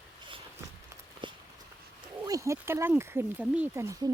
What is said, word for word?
อุ้ยเฮ็ดกำลังขึ้นก็มีตัวนี้